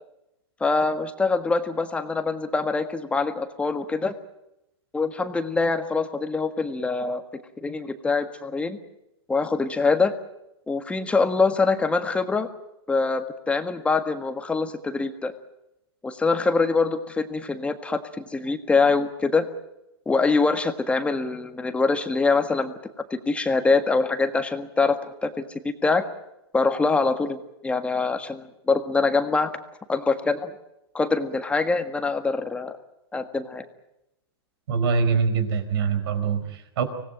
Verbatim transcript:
فبشتغل دلوقتي وبسعى ان انا بنزل بقى مراكز وبعالج اطفال وكده. والحمد لله يعني خلاص فاضل لي اهو في ال- في التريننج بتاعي بشهرين وهاخد الشهاده. وفي ان شاء الله سنه كمان خبره ب- بتتعمل بعد ما بخلص التدريب ده. والسنه الخبره دي برضو بتفيدني في ان هي بتتحط في السي في بتاعي وكده. واي ورشه بتتعمل من الورش اللي هي مثلا بتبقى بتديك شهادات او الحاجات دي عشان تعرف تحطها في السي في بتاعك، بروح لها على طول يعني عشان برضو ان انا اجمع اكبر قدر قدر من الحاجه ان انا اقدر اقدمها يعني. والله جميل جدا يعني برضو. أو